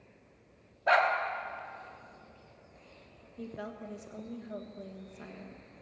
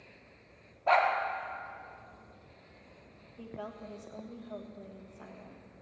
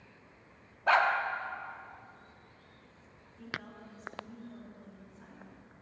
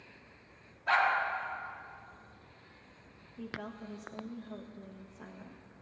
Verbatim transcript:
He felt that his only hope lay in silence.